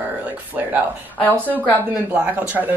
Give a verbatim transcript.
are like flared out. I also grabbed them in black. I'll try those